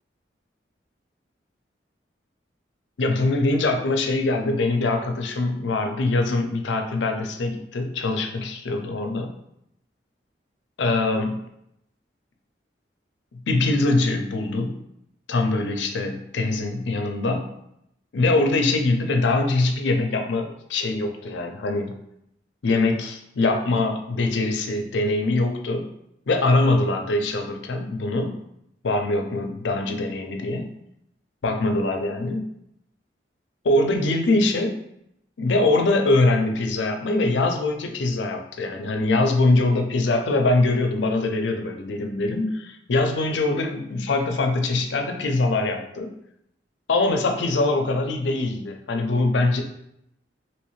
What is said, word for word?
Ya bunu deyince aklıma şey geldi. Benim bir arkadaşım vardı. Yazın bir tatil beldesine gitti. Çalışmak istiyordu orada. Ee, bir pizzacı buldu. Tam böyle işte denizin yanında. Ve orada işe girdi ve daha önce hiçbir yemek yapma şey yoktu yani. Hani yemek yapma becerisi, deneyimi yoktu. Ve aramadılar da iş alırken bunu. Var mı yok mu daha önce deneyimi diye. Bakmadılar yani. Orada girdi işe ve orada öğrendi pizza yapmayı ve yaz boyunca pizza yaptı yani. Hani yaz boyunca orada pizza yaptı ve ben görüyordum. Bana da veriyordu böyle dilim dilim. Yaz boyunca orada farklı farklı çeşitlerde pizzalar yaptı. Ama mesela pizzalar o kadar iyi değildi. Hani bu bence